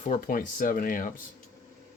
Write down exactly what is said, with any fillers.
four point seven amps.